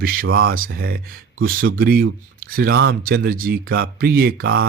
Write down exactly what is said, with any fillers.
विश्वास है कि सुग्रीव श्री रामचंद्र जी का प्रिय काल